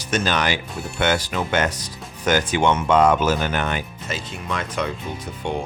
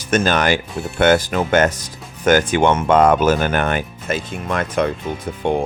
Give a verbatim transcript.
the night with a personal best thirty-one barbel in a night, taking my total to four.